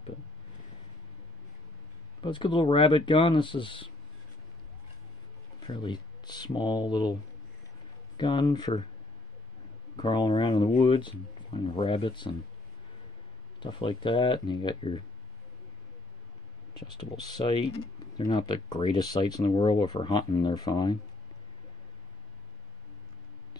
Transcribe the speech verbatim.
But, but it's a good little rabbit gun. This is a fairly small little gun for crawling around in the woods and finding rabbits and stuff like that. And you got your adjustable sight. They're not the greatest sights in the world, but for hunting they're fine.